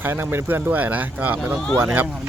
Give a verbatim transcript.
ใครนั่งเป็นเพื่อนด้วยนะก็ไม่ต้องกลัวนะครับ